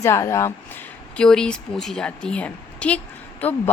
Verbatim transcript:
ज़्यादा क्यूरीज पूछी जाती हैं। ठीक, तो